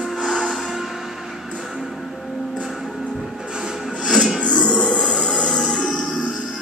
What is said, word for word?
(no speech)